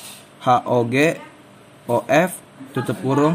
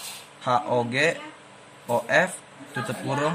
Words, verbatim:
H O G O F tutup kurung